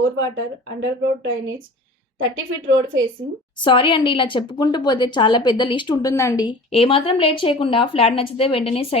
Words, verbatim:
Bore water, under ground drainage, thirty feet road facing. Sorry అండి, ఇలా చెప్పుకుంటూ పోతే చాలా పెద్ద లిస్ట్ ఉంటుందండి. ఏమాత్రం లేట్ చేయకుండా ఫ్లాట్ నచ్చితే వెంటనే